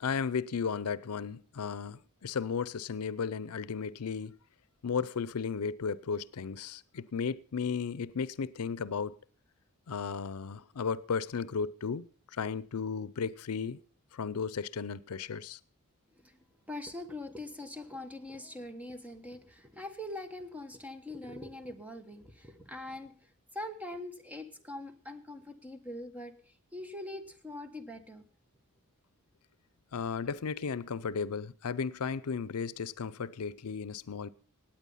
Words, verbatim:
I am with you on that one. Uh, it's a more sustainable and ultimately more fulfilling way to approach things. It made me. It makes me think about uh, about personal growth too, trying to break free from those external pressures. Personal growth is such a continuous journey, isn't it? I feel like I'm constantly learning and evolving, and sometimes it's com- uncomfortable, but usually it's for the better. Uh, definitely uncomfortable. I've been trying to embrace discomfort lately in a small